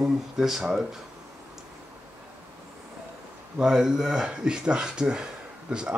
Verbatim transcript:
Deshalb, weil äh, ich dachte, das